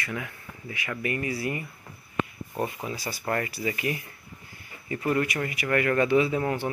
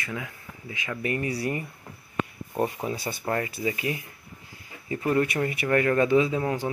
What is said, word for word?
né? Deixar bem lisinho, igual ficou nessas partes aqui. E por último a gente vai jogar duas demonzonas